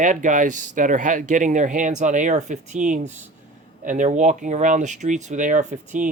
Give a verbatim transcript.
bad guys that are ha- getting their hands on A R fifteens and they're walking around the streets with A R fifteens.